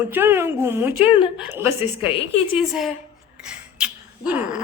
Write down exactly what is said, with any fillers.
चल घूमू चल, बस इसका एक ही चीज है। गुड